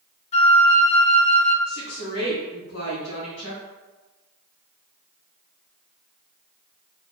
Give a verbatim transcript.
Six or eight, replied Johnny Chuck.